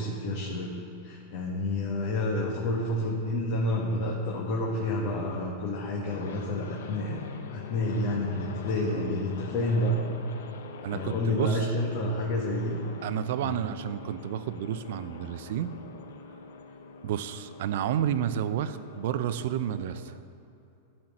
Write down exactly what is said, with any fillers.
اتبسط فيها الشباب. يعني آه، هي يعتبر الفترة دي اللي أنا بدأت أجرب فيها بقى كل حاجة ونازل أتنقل أتنقل يعني من ابتدائي لإعدادي، أنت فاهم بقى. انا فقول كنت لي بقى، عشت بص، أنت حاجة زي دي؟ انا طبعا أنا عشان كنت باخد دروس مع المدرسين. بص، انا عمري ما زوغت بره سور المدرسه.